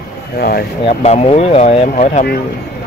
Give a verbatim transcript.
Rồi gặp bà Muối rồi em hỏi thăm